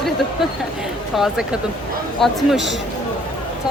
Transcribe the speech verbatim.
Taze kadın. altmış.